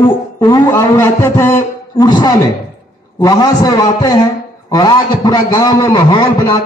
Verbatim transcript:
ऊ और रहते थे उड़ीसा में, वहां से आते हैं और आके पूरा गांव में माहौल बना